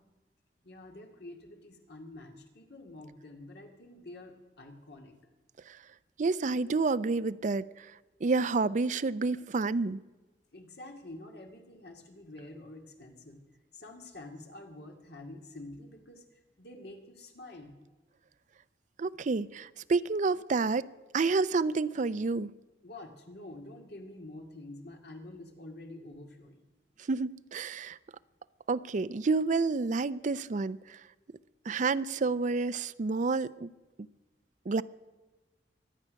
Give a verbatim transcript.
Yeah, their creativity is unmatched. People mock them, but I think they are iconic. Yes, I do agree with that. Your hobby should be fun. Exactly, not everything has to be rare or expensive. Some stamps are worth having simply because they make you smile. Okay, speaking of that, I have something for you. What? No, don't give me more things. My album is already overflowing. Okay, you will like this one. Hands over a small glass.